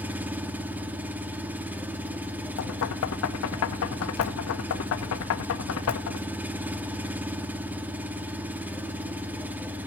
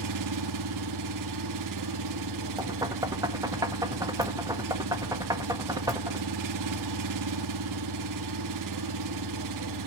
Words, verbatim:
(no speech)